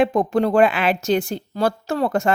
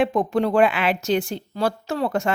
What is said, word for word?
పప్పును కూడా యాడ్ చేసి మొత్తం ఒకసారి